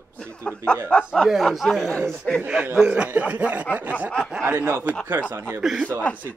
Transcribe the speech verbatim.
See through the B S. Yes, yes. You know what I'm saying? I didn't know if we could curse on here, but it's so I can see